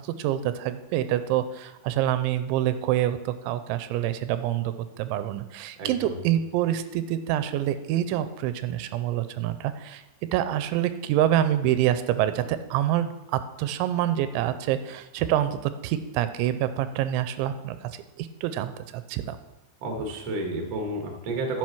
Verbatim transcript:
তো চলতে থাকবে। এটা তো আসলে আমি বলে কয়েও তো কাউকে আসলে সেটা বন্ধ করতে পারব না। কিন্তু একদম। এই পরিস্থিতিতে আসলে এই যে অপ্রয়োজনীয় সমালোচনাটা, এটা আসলে কিভাবে আমি বেরিয়ে আসতে পারি? যাতে আমার আত্মসম্মান যেটা আছে সেটা অন্তত ঠিক থাকে। এই ব্যাপারটা নিয়ে আসলে আপনার কাছে একটু জানতে চাচ্ছিলাম। অবশ্যই এবং আপনাকে একটা ক